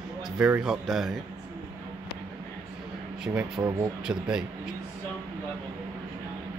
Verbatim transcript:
It's a very hot day. She went for a walk to the beach.